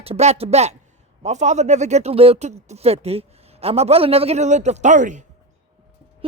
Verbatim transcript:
to back to back. My father never get to live to fifty, and my brother never get to live to thirty.